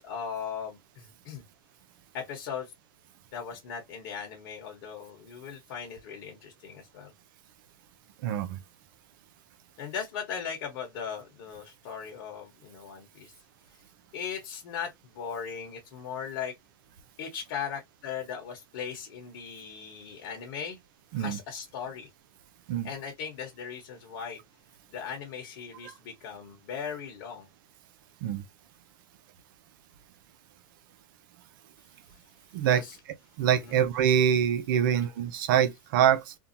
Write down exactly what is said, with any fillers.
um episodes that was not in the anime, although you will find it really interesting as well. Okay. And that's what I like about the the story of, you know, One Piece. It's not boring. It's more like each character that was placed in the anime Mm. has a story. Mm. And I think that's the reasons why the anime series become very long. Mm. Like Because like every even side characters